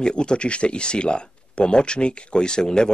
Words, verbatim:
je utočište i sila, pomoćnik koji se u nevolji